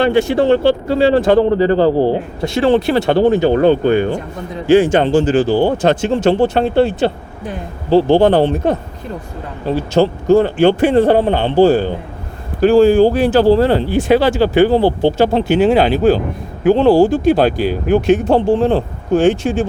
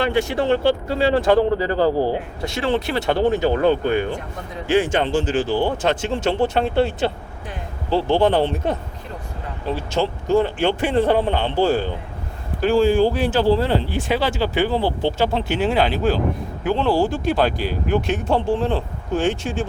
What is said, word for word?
이제 시동을 껐, 끄면은 자동으로 내려가고 네. 자, 시동을 키면 자동으로 이제 올라올 거예요. 이제 안 건드려도. 예, 이제 안 건드려도. 자, 지금 정보창이 떠 있죠? 네. 뭐, 뭐가 나옵니까? 키로수랑. 여기 점, 그건 옆에 있는 사람은 안 보여요. 네. 그리고 여기 이제 보면은 이 세 가지가 별거 뭐 복잡한 기능은 아니고요. 요거는 어둡기 밝기예요. 요 계기판 보면은 그 에이치디